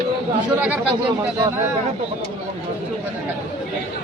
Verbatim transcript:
দুশো টাকার কাছে